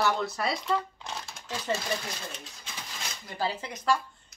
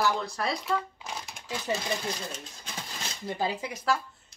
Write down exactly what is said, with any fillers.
La bolsa esta es el precio que veis. Me parece que está